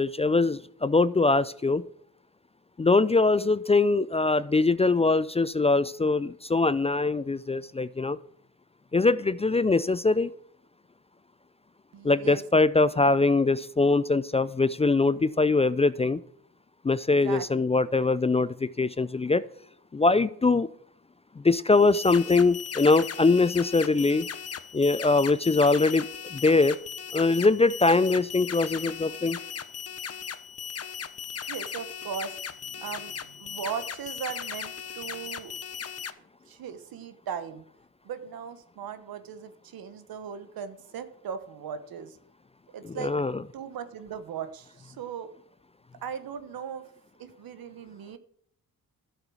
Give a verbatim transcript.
which I was about to ask you. Don't you also think uh, digital watches will also so annoying these days? Like you know, is it literally necessary? Like Yes, despite of having these phones and stuff, which will notify you everything, messages and exactly. whatever the notifications you'll get. Why to discover something you know unnecessarily, yeah, uh, which is already there? Uh, isn't it time wasting process or something? Yes, of course. Um, watches are meant to ch- see time, but now smart watches have changed the whole concept of watches. It's like Yeah. too much in the watch. So I don't know if, if we really need